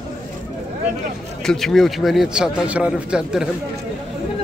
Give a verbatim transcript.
ثلاثمية وثمانية تسعطاش راه دفع الدرهم.